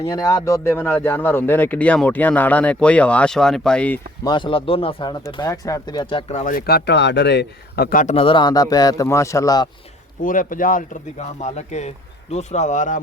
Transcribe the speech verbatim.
ਨੇ ਆ ਦੁੱਧ ਦੇਣ ਵਾਲੇ ਜਾਨਵਰ ਹੁੰਦੇ ਨੇ ਕਿੱਡੀਆਂ ਮੋਟੀਆਂ ਨਾੜਾਂ ਨੇ ਕੋਈ ਹਵਾ ਸ਼ਵਾ ਨਹੀਂ ਪਾਈ ਮਾਸ਼ਾਅੱਲਾ ਦੋਨਾਂ ਸਾਈਡਾਂ ਤੇ ਬੈਕ ਸਾਈਡ ਤੇ ਵੀ ਚੈੱਕ ਕਰਾਵਾ ਜੇ ਕੱਟ ਵਾਲਾ ਆਰਡਰ ਹੈ ਕੱਟ ਨਜ਼ਰ ਆਂਦਾ ਪਿਆ ਤੇ माशाअल्लाह पूरे पचास लीटर की गां मालक है दूसरा वारा